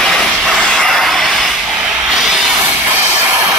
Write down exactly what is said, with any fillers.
(no speech)